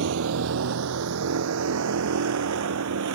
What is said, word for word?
(no speech)